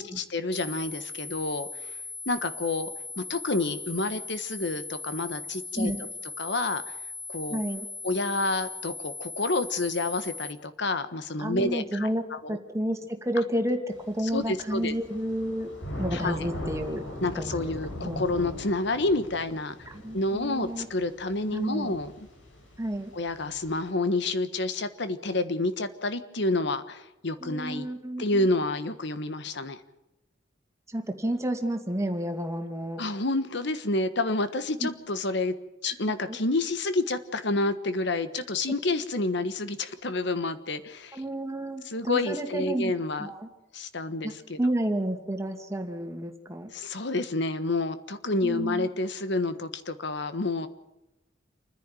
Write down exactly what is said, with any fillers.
信じてるじゃないですけど、なんかこう、ま、特に生まれてすぐとか、まだちっちゃい時とかは、こう、はい。親とこう心を通じ合わせたりとか、ま、そのああ、目で自分のこと会話を気にしてくれてるって子供そうが感じですそうです。るのが大事はい。っていうなんかそういうことなん心の繋がりみたいなあのを作るためにも、あ、はい。はい。親がスマホに集中しちゃったり、テレビ見ちゃったりっていうのは良うーくないっていん。うのはよく読みましたね。ちょっと緊張しますね、親側あ、も。ほんとですね。多分私ちょっとそれ、ちなんか気にしすぎちゃったかなってぐらい、ちょっと神経質になりすぎちゃった部分もあって、ああ、どうさすごいれてるんです制限はか？したんですけど。見ないようにしてらっしゃるんですか？そうですね、もう特に生まれうん。てすぐの時とかはもう